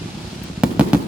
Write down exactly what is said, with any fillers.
(no speech)